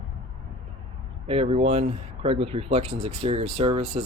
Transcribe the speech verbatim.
Hey everyone, Craig with Reflections Exterior Services.